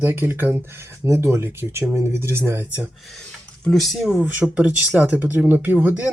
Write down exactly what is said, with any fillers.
декілька недоліків, чим він відрізняється. Плюсів, щоб перечисляти, потрібно півгодини.